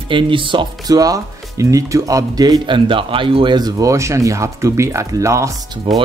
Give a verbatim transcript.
any software, you need to update, and the iOS version you have to be at last version.